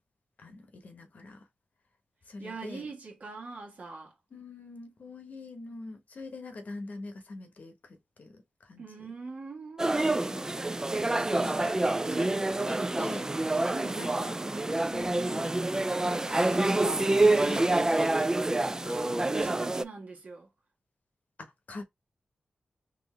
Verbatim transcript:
あの入れながら、それいや、いで、い時間、朝。うん、コーヒーの、それでなんかだんだん目が覚めていくっていう感うーじ。ん。それから今叩きは自分のことした自分は悪いですわ。いや、けがいい、自分があれ全部していやから言うや。だけどそうなんですよ。あ、カッ